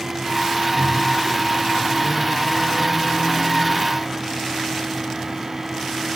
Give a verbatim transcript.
(no speech)